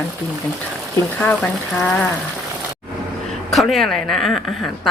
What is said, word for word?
กินกันกินข้าวกันค่ะเขาเรียกอะไรนะอาหาร